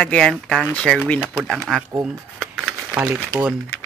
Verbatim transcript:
Again, kang Sherwin na pud ang akong paliton.